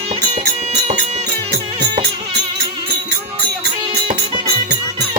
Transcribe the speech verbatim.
(no speech)